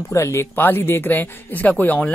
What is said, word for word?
पूरा लेखपाल ही देख रहे हैं, इसका कोई ऑनलाइन